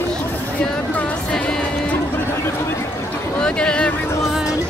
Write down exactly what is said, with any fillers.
We are crossing. Look at everyone.